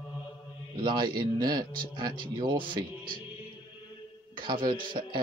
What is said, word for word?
lie inert at your feet, covered forever